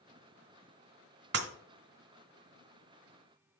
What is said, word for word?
(no speech)